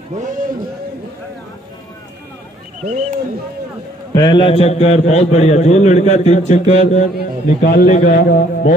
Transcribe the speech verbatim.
पहला चक्कर बहुत बढ़िया, जो लड़का तीन चक्कर निकाल लेगा